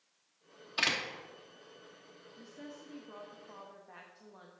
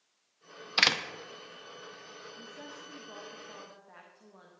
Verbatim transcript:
Necessity brought the father back to London.